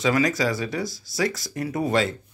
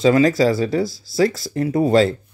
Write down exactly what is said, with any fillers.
seven x as it is, six into y.